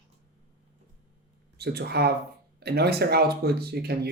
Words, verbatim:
So to have a nicer output, you can use